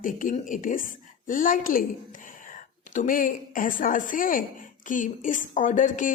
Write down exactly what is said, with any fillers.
Taking it is lightly. तुम्हें एहसास है कि इस ऑर्डर के